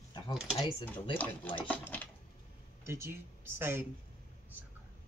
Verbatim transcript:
the whole case of the lip inflation. Did you say sucker?